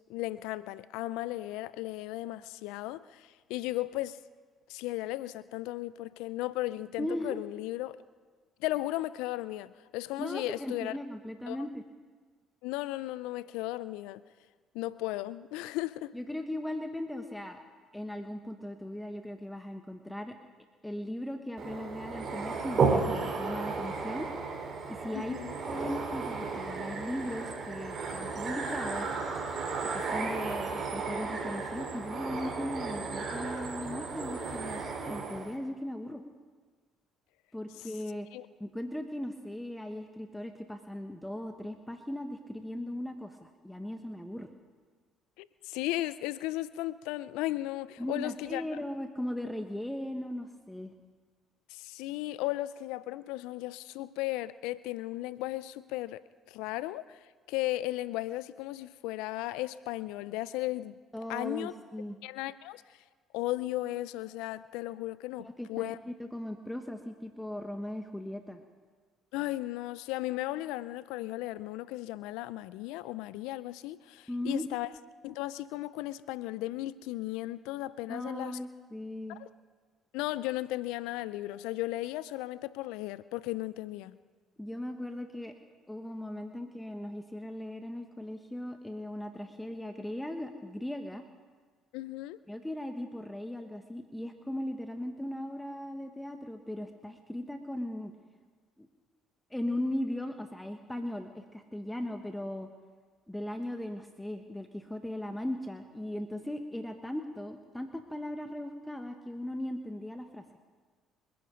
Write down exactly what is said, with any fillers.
le encanta, le ama leer, lee demasiado. Y yo digo, pues, si a ella le gusta tanto a mí, ¿por qué no? Pero yo intento coger un libro, te lo juro, me quedo dormida. Es como No, si te estuviera... entiendo completamente. No, no, no, no me quedo dormida. No puedo. Yo creo que igual depende, o sea, en algún punto de tu vida yo creo que vas a encontrar el libro que apenas leas la primera vez como que te llama la atención. Y si hay problemas con respecto a los libros que están editados, que son de escritores reconocidos, pues realmente no me podría decir que me aburro. Porque Sí. encuentro que, no sé, hay escritores que pasan dos o tres páginas describiendo una cosa y a mí eso me aburre. Sí, es, es que eso es tan, tan, ay no, Muy o los que ya, latero, es como de relleno, no sé. sí, o los que ya, por ejemplo, son ya súper, eh, tienen un lenguaje súper raro, que el lenguaje es así como si fuera español de hace Oh, años, de sí. cien años, odio eso, o sea, te lo juro que Los no que están puedo. escritos como en prosa, así tipo Romeo y Julieta. Ay, no, sí, a mí me obligaron en el colegio a leerme uno que se llama La María o María, algo así, y Ujú. estaba escrito así como con español de mil quinientos apenas en las... Ay, sí. No, yo no entendía nada del libro, o sea, yo leía solamente por leer, porque no entendía. Yo me acuerdo que hubo un momento en que nos hicieron leer en el colegio eh, una tragedia griega, griega, Ujú. creo que era Edipo Rey o algo así, y es como literalmente una obra de teatro, pero está escrita con en un idioma, o sea, es español, es castellano, pero del año de, no sé, del Quijote de la Mancha, y entonces era tanto, tantas palabras rebuscadas que uno ni entendía la frase.